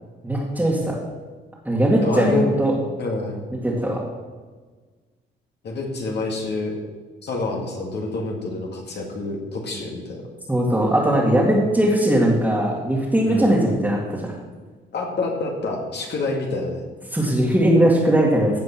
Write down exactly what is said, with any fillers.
めっちゃ見てた。やべっちゃほんと、うん。見てたわ。やべっちで毎週、香川のさ、ドルトムントでの活躍特集みたいな。そうそう。あとなんかやべっち エフシー でなんか、リフティングチャレンジみたいなのあったじゃん。あったあったあった。宿題みたいなね。そうそう、リフティングの宿題みたいなやつ。